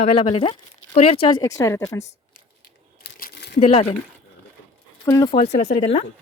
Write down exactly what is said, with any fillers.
Available ಇದೆ. Courier charge extra ಇರುತ್ತೆ friends. ಇದೆಲ್ಲ ಅದೇನು ಫುಲ್ಲು ಫಾಲ್ಸ್ ಎಲ್ಲ ಸರ್ ಇದೆಲ್ಲ.